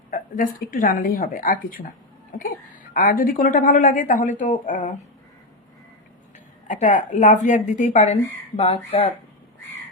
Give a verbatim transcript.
Just একটু জানালেই হবে, আর কিছু না। ওকে, আর যদি কোনোটা ভালো লাগে তাহলে তো একটা লাভ রিয়াক্ট দিতেই পারেন, বা একটা